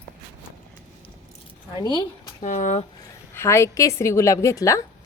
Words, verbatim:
आणि हा एक केसरी गुलाब घेतला